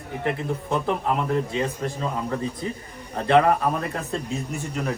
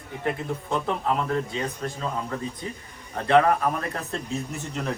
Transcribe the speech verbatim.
এটা কিন্তু প্রথম আমাদের জেএস ফ্যাশনও আমরা দিচ্ছি। যারা আমাদের কাছে বিজনেসের জন্য